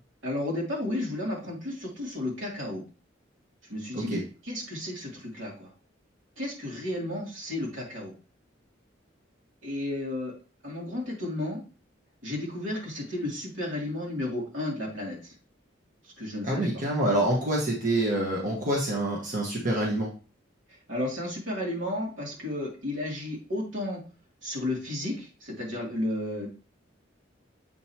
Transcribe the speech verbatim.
Alors au départ, oui, je voulais en apprendre plus, surtout sur le cacao. Je me suis dit, mais OK. qu'est-ce que c'est que ce truc-là, quoi? Qu'est-ce que réellement c'est le cacao? Et euh, à mon grand étonnement, j'ai découvert que c'était le super aliment numéro un de la planète. Ce que je ne Ah savais oui, pas. carrément. Alors en quoi c'était, heu, en quoi c'est un c'est un super aliment? Alors c'est un super aliment parce que il agit autant sur le physique, c'est-à-dire le,